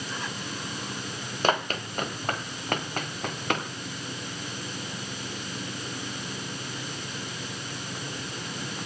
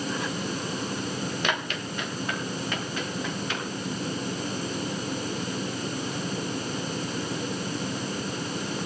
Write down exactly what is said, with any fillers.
(no speech)